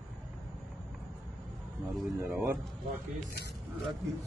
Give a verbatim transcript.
मारो जरा और